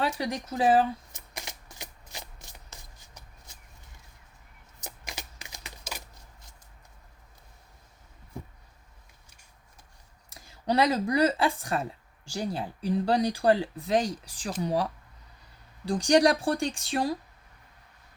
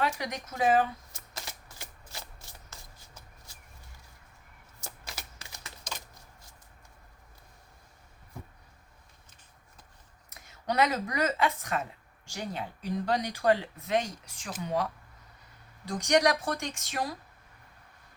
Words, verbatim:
Oracle des couleurs. On a le bleu astral. Génial. Une bonne étoile veille sur moi. Donc, il y a de la protection.